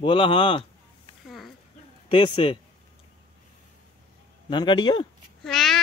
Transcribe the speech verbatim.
बोला हाँ हाँ तेज से धान काटिया हाँ।